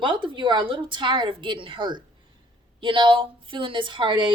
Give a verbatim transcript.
both of you are a little tired of getting hurt. You know, feeling this heartache.